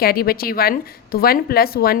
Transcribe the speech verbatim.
carry बची one, तो one plus one